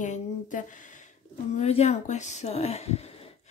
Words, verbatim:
niente, come vediamo questo è